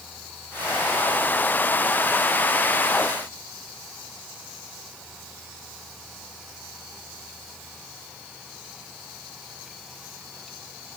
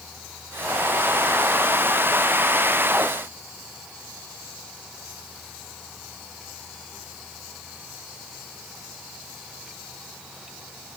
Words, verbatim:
(no speech)